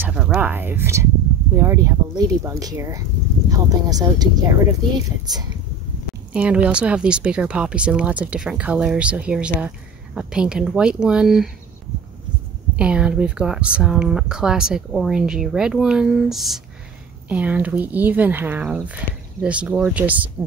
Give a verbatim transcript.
have arrived. We already have a ladybug here helping us out to get rid of the aphids. And we also have these bigger poppies in lots of different colors. So here's a, a pink and white one. And we've got some classic orangey red ones. And we even have this gorgeous